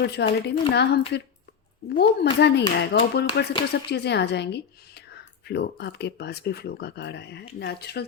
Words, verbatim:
Spirituality में ना, हम फिर वो मज़ा नहीं आएगा। ऊपर ऊपर से तो सब चीज़ें आ जाएंगी। फ्लो, आपके पास भी फ्लो का कार्ड आया है। नेचुरल